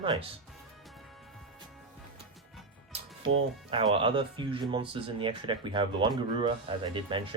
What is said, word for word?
Nice. For our other fusion monsters in the extra deck, we have the Wangarura, as I did mention.